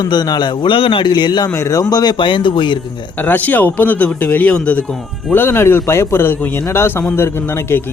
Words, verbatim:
வந்ததுனால உலக நாடுகள் எல்லாமே ரொம்பவே பயந்து போயிருக்குங்க. ரஷ்யா ஒப்பந்தத்தை விட்டு வெளியே வந்ததுக்கும் உலக நாடுகள் பயப்படுறதுக்கும் என்னடா சம்மந்தம் இருக்குன்னு தானே கேட்கி